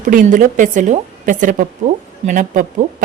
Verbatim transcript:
ఇప్పుడు ఇందులో పెసలు, పెసరపప్పు, మినప్పప్పు,